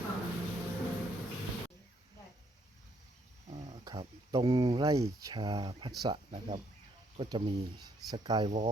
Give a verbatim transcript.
ครับตรงไร่ชาพัสสะนะครับก็จะมีสกายวอล์ก